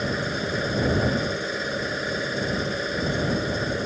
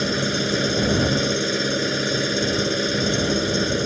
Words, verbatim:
(no speech)